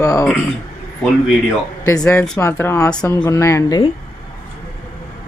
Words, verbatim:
Full video designs మాత్రం awesome గా ఉన్నాయండి.